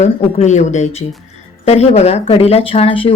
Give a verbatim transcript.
उकळी येऊ द्यायची. तर हे बघा, कढीला छान अशी